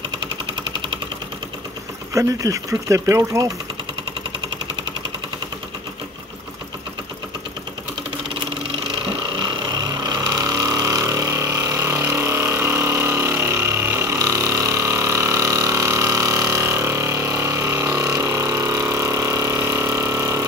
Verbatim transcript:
Then you just put the belt off.